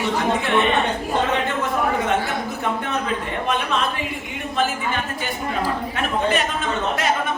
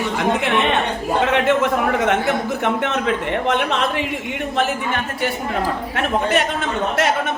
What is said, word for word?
అందుకనే ఒకటికంటే ఒకసారి ఉన్నాడు కదా, అందుకే ముగ్గురు కమిటీ నెంబర్ పెడితే వాళ్ళేమో ఆల్రెడీ ఈడు ఈడు మళ్ళీ దీన్ని అంతా చేసుకుంటారు అన్నమాట. కానీ ఒకటే అకౌంట్ నెంబర్ ఒకటే అకౌంట్ నెంబర్